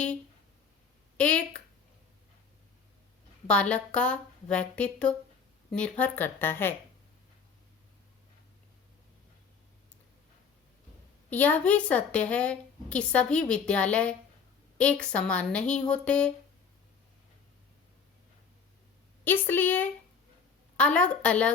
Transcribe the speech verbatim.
एक बालक का व्यक्तित्व निर्भर करता है। यह भी सत्य है कि सभी विद्यालय एक समान नहीं होते, इसलिए अलग अलग